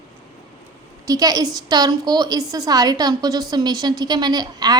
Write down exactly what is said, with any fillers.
ठीक है। इस टर्म को, इस सारे टर्म को जो समेशन, ठीक है, मैंने